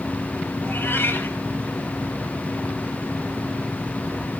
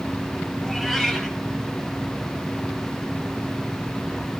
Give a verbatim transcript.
(no speech)